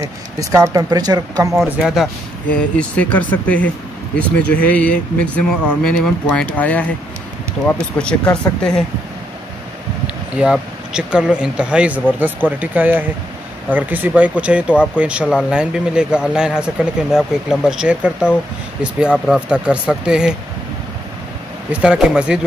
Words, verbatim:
इसका आप टेम्परेचर कम और ज़्यादा इससे कर सकते हैं। इसमें जो है ये मैक्सिमम और मिनिमम पॉइंट आया है, तो आप इसको चेक कर सकते हैं। ये आप चेक कर लो, इंतहाई ज़बरदस्त क्वालिटी का आया है। अगर किसी भाई को चाहिए तो आपको इंशाल्लाह ऑनलाइन भी मिलेगा। ऑनलाइन हासिल करने के लिए मैं आपको एक नंबर शेयर करता हूँ, इस पर आप रब्ता कर सकते हैं। इस तरह के मज़ीद